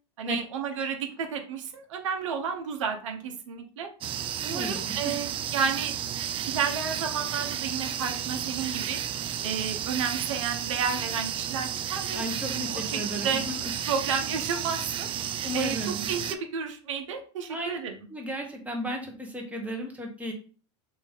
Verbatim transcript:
Hani, ona göre dikkat etmişsin. Önemli olan bu zaten kesinlikle. Umarım, eee, yani, ilerleyen zamanlarda da yine karşına senin gibi, eee, önemseyen, değer veren kişiler çıkar ve, Ay, çok eee, o teşekkür ederim. şekilde problem yaşamazsın. Eee, çok Umarım. keyifli bir görüşmeydi. Teşekkür ederim. Gerçekten ben çok teşekkür ederim. Çok key